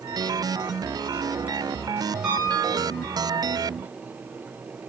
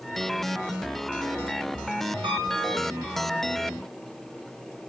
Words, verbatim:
(no speech)